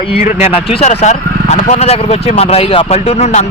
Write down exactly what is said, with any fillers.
ఈ నేను చూసారా సార్, అన్నపూర్ణ దగ్గరకు వచ్చి మన రైతు పల్లెటూరు నుండి